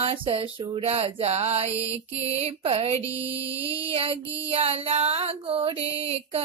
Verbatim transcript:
ससुर जाए के पड़ी अगिया लागो रे।